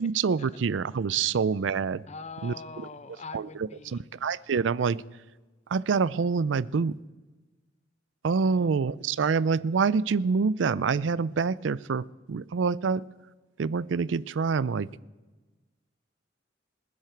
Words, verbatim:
It's over here. I was so mad. And this Oh, this I one would girl was be. like, "I did." I'm like, "I've got a hole in my boot." "Oh, I'm sorry." I'm like, "Why did you move them? I had 'em back there for r oh, I thought they weren't gonna get dry." I'm like